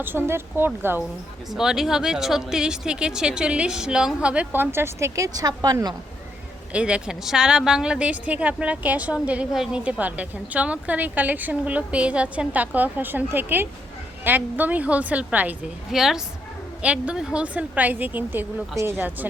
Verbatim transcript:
পছন্দের coat gown, body হবে ছত্রিশ থেকে ছেচল্লিশ, লং হবে পঞ্চাশ থেকে ছাপ্পান্ন। এই দেখেন সারা বাংলাদেশ থেকে আপনারা ক্যাশ অন ডেলিভারি নিতে পারেন। দেখেন চমৎকার এই কালেকশনগুলো পেয়ে যাচ্ছেন তাকওয়া ফ্যাশন থেকে একদমই হোলসেল প্রাইজে। ভিউয়ার্স একদমই হোলসেল প্রাইজে কিন্তু এগুলো পেয়ে যাচ্ছেন।